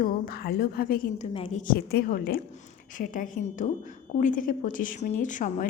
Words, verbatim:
তো ভালোভাবে কিন্তু ম্যাগি খেতে হলে সেটা কিন্তু কুড়ি থেকে পঁচিশ মিনিট সময়